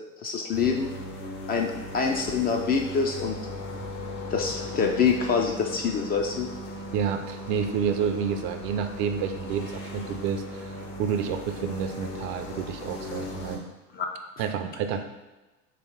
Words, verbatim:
dass das Leben ein einzelner Weg ist und dass der Weg quasi das Ziel ist, weißt du? Ja, nee, ich würde ja so irgendwie sagen, je nachdem, welchen Lebensabschnitt du bist, wo du dich auch befindest mental, wo du dich auch, sag ich mal, einfach im Alltag